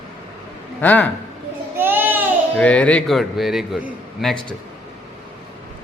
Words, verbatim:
very good very good next